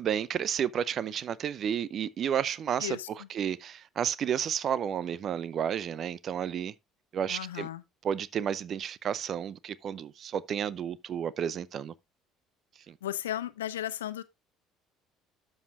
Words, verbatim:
Bem, cresceu praticamente na T V e e eu acho massa, Isso. porque as crianças falam a mesma linguagem, né, então ali, eu acho que tem Aham. pode ter mais identificação do que quando só tem adulto apresentando. Enfim. Você é um da geração do